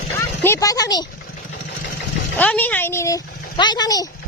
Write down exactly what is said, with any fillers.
นี่ไปทางนี้เออมีไห่นี่นี่ไปทางนี้